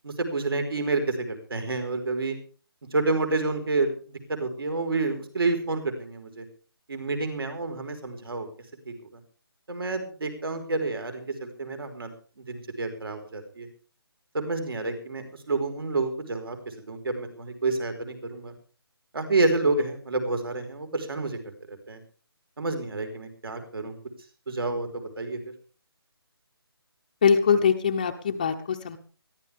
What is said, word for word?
मुझसे पूछ रहे हैं कि ईमेल कैसे करते हैं और कभी छोटे-मोटे जो उनके दिक्कत होती है वो भी उसके लिए भी फ़ोन कर देंगे मुझे कि मीटिंग में आओ हमें समझाओ कैसे ठीक होगा। तो मैं देखता हूँ कि अरे यार! इनके चलते मेरा अपना दिनचर्या खराब हो जाती है। समझ नहीं आ रहा है कि मैं उस लोगों उन लोगों को जवाब कैसे दूँ कि अब मैं तुम्हारी कोई सहायता नहीं करूँगा। काफ़ी ऐसे लोग हैं मतलब बहुत सारे हैं वो परेशान मुझे करते रहते हैं। समझ नहीं आ रहा है कि मैं क्या करूँ? कुछ सुझाव हो तो बताइए फिर? बिल्कुल, देखिए मैं आपकी बात को सम